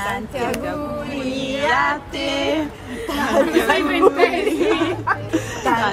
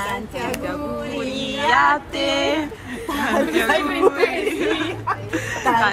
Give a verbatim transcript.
Tanti auguri a te, tanti auguri.